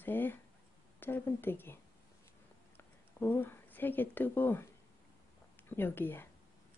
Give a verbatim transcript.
세 짧은뜨기 세 개 뜨고 여기에